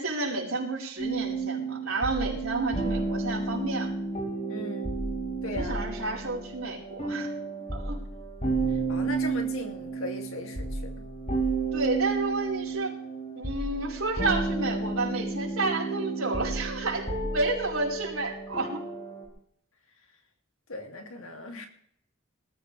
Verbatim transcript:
现在美签不是十年前吗？拿到美签的话，去美国现在方便了。嗯，对呀、啊。想着啥时候去美国？哦，那这么近，可以随时去。对，但是问题是，嗯，说是要去美国吧，美签下来那么久了，就还没怎么去美国。对，那可能。